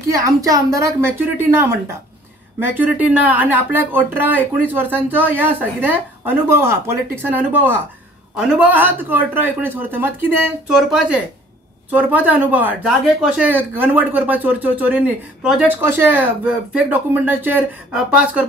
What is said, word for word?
की आमच्या आमदाराक मॅच्युरिटी ना म्हणटा, मॅच्युरिटी ना आणि आपल्याक अठरा एकोणीस वर्सांचो हे आसा, कितें अनुभव हा, पॉलिटिक्सान अनुभव हा, अनुभव हा तुका अठरा एकोणीस वर्सां, मात कितें चोरपाचें चोरपाचो अनुभव हा, जागे कशे कन्वर्ट करपाचे चोर चोरींनी, प्रोजेक्ट कशे फेक डॉक्युमेंटाचेर पास करपाचे